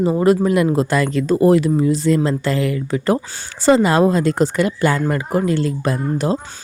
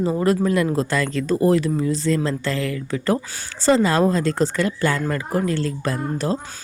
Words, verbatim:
ನೋಡಿದ್ಮೇಲೆ ನನಗೆ ಗೊತ್ತಾಗಿದ್ದು ಓ ಇದು ಮ್ಯೂಸಿಯಂ ಅಂತ ಹೇಳಿಬಿಟ್ಟು. ಸೊ ನಾವು ಅದಕ್ಕೋಸ್ಕರ ಪ್ಲ್ಯಾನ್ ಮಾಡ್ಕೊಂಡು ಇಲ್ಲಿಗೆ ಬಂದು